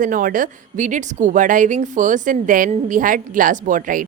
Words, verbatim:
in order. We did scuba diving first and then we had glass boat ride.